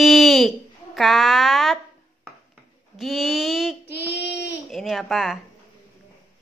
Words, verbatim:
Ikat gigi. Ini apa?